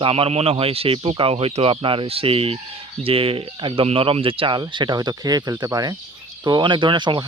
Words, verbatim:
তো আমার মনে হয় সেই পোকাও হয়তো আপনার সেই যে একদম নরম যে চাল সেটা হয়তো খেয়ে ফেলতে পারে। তো অনেক ধরনের সমস্যা